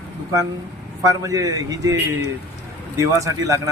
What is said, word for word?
दुकान फार म्हणजे ही जे देवासाठी लागणार